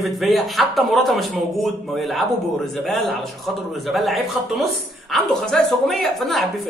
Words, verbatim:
فيا حتى موراتا مش موجود، ما يلعبوا باوريزابال علشان خاطر اوريزابال لعيب خط نص عنده خصائص هجوميه فنلعب بيه.